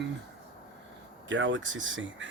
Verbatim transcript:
Galaxy scene.